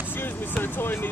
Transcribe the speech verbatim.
Excuse me, sir. Tori needs